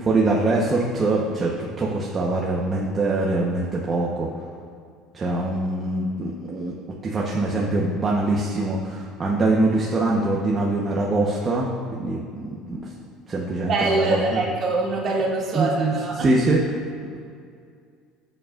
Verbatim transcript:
Fuori dal resort, cioè, tutto costava realmente, realmente poco. Cioè, un, ti faccio un esempio banalissimo: andavi in un ristorante, ordinavi un'aragosta, quindi semplicemente... Bello, ecco, uno bello non so. Sì, sì.